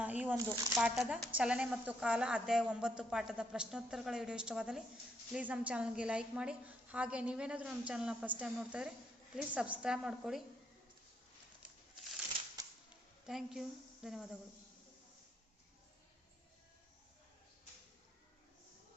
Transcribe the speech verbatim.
ಈ ಒಂದು ಪಾಠದ ಚಲನೆ ಮತ್ತು ಕಾಲ ಅಧ್ಯಾಯ ಒಂಬತ್ತು ಪಾಠದ ಪ್ರಶ್ನೋತ್ತರಗಳ ವಿಡಿಯೋ ಇಷ್ಟವಾದಲ್ಲಿ ಪ್ಲೀಸ್ ನಮ್ಮ ಚಾನಲ್ಗೆ ಲೈಕ್ ಮಾಡಿ. ಹಾಗೆ ನೀವೇನಾದರೂ ನಮ್ಮ ಚಾನಲ್ನ ಫಸ್ಟ್ ಟೈಮ್ ನೋಡ್ತಾ ಇದ್ರೆ ಪ್ಲೀಸ್ ಸಬ್ಸ್ಕ್ರೈಬ್ ಮಾಡ್ಕೊಳ್ಳಿ. ಥ್ಯಾಂಕ್ ಯು, ಧನ್ಯವಾದಗಳು.